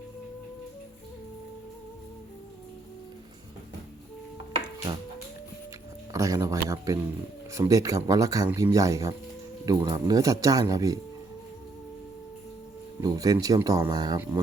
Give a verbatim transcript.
ครับอะไรกันเอาไปครับเป็นสมเด็จครับวัดระฆังพิมพ์ใหญ่ครับดูครับเนื้อจัดจ้านครับพี่ดูเส้นเชื่อมต่อมาครับ